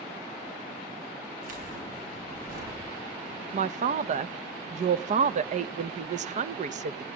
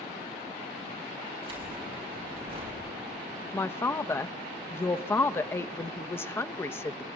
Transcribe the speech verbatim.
My father, your father ate when he was hungry, said the